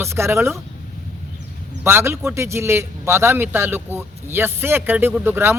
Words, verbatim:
ನಮಸ್ಕಾರಗಳು. ಬಾಗಲಕೋಟೆ ಜಿಲ್ಲೆ ಬಾದಾಮಿ taluk S A ಕರಡಿಗುಡ್ಡು ಗ್ರಾಮ